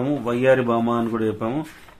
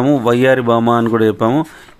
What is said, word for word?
వయ్యారి భామ అని కూడా చెప్పాము.